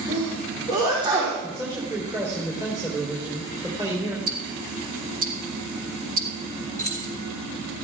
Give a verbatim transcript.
It's such a free press in defense of religion, the pioneer.